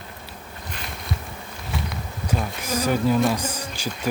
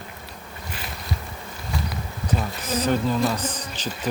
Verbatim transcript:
Так, сьогодні у нас чотири.